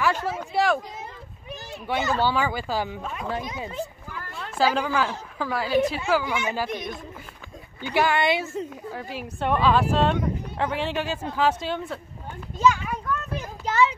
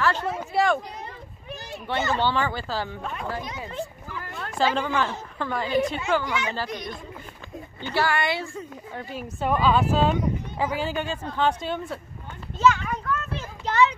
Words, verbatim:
Ashlyn, let's go. I'm going to Walmart with um nine kids. Seven of them are mine and two of them are my nephews. You guys are being so awesome. Are we gonna go get some costumes? Yeah, I'm going to be a scout.